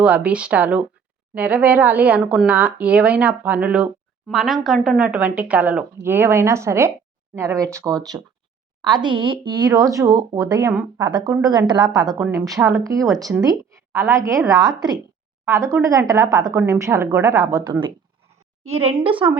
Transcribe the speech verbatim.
అభీష్టాలు నెరవేరాలి అనుకున్న ఏవైనా పనులు, మనం కంటున్నటువంటి కలలు ఏవైనా సరే నెరవేర్చుకోవచ్చు. అది ఈరోజు ఉదయం పదకొండు గంటల పదకొండు నిమిషాలకి వచ్చింది. అలాగే రాత్రి పదకొండు గంటల పదకొండు నిమిషాలకు కూడా రాబోతుంది. ఈ రెండు సమయం